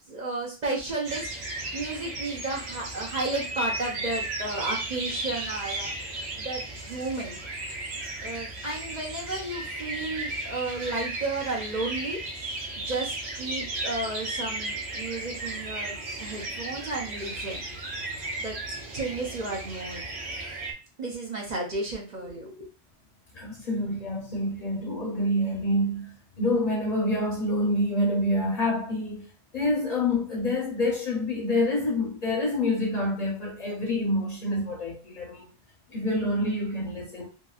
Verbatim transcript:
uh, special dish. Music is the hi- highlight part of that uh, occasion or uh, that moment. Uh, and whenever you feel uh, lighter or lonely, just keep uh, some music in your headphones and listen. That changes your mood. This is my suggestion for you. Absolutely, absolutely. I do agree. I mean, you know, whenever we are lonely, whenever we are happy, there's um, there's there should be there is there is music out there for every emotion, is what I feel. I mean, if you're lonely, you can listen.